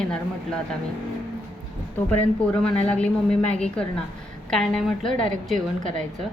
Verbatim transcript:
येणार म्हटलं आता मी. तोपर्यंत पोरं म्हणायला लागली मम्मी मॅगी कर ना. काय नाही म्हटलं, डायरेक्ट जेवण करायचं.